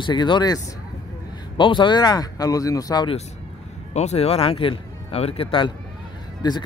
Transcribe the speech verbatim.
Seguidores, vamos a ver a, a los dinosaurios. Vamos a llevar a Ángel, a ver qué tal. Dice que